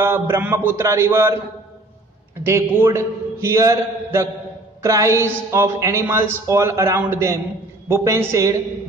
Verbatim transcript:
uh, Brahmaputra river. They could hear the cries of animals all around them. Bhupen said,